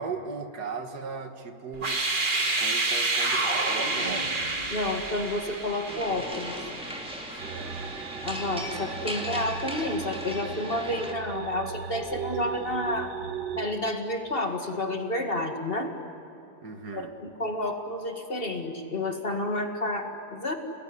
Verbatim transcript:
ou casa, tipo, quando, Não, quando você coloca o óculos. Aham, só que tem real também, só que eu já fui uma vez na real, só que daí você não joga na realidade virtual, você joga de verdade, né? Uhum. Com óculos é diferente. E você tá numa casa